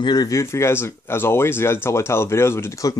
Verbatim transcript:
I'm here to review it for you guys, as always. You guys can tell by the title of videos, but just click